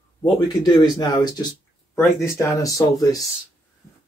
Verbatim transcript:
What we can do is now is just break this down and solve this